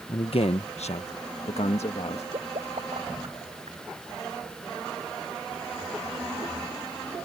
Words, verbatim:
And again shut the guns arrived.